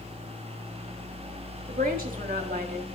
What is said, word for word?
The branches were not lighted.